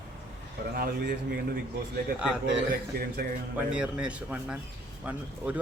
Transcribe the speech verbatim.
കുറെ നാളുകൾക്ക് ശേഷം വീണ്ടും ബിഗ് ബോസിലേക്ക് വൺ ഇയറിന് ശേഷം വൺ ഒരു